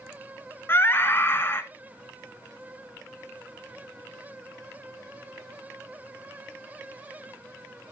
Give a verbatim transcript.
(no speech)